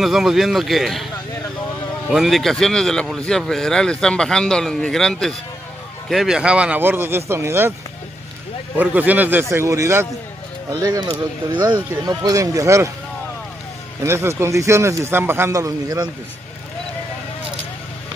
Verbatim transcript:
Estamos viendo que con indicaciones de la Policía Federal están bajando a los migrantes que viajaban a bordo de esta unidad por cuestiones de seguridad. Alegan las autoridades que no pueden viajar en estas condiciones y están bajando a los migrantes.